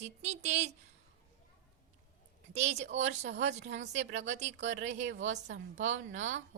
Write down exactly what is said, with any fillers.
जितनी तेज तेज और सहज ढंग से प्रगति कर रहे वह संभव न